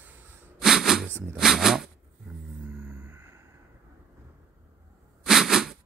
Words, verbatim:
알겠습니다. 음.